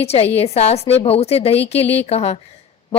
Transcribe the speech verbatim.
चाहिए। सास ने बहू से दही के लिए कहा।